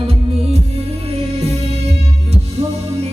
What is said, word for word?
วันนี้